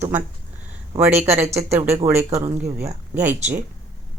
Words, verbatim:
तुम्हाला वडे करायचे तेवढे गोळे करून घेऊया घ्यायचे.